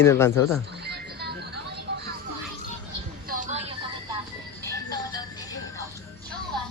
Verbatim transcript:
लान्छ हो त